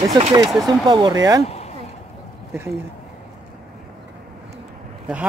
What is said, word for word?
¿Eso qué es? ¿Es un pavo real? Deja ir. Ajá.